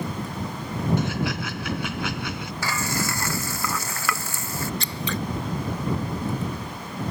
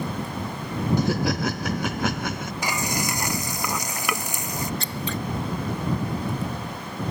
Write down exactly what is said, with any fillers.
(no speech)